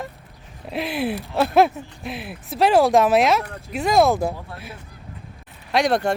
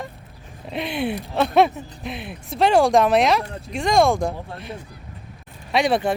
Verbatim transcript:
Süper oldu ama ya. Güzel oldu. Hadi bakalım.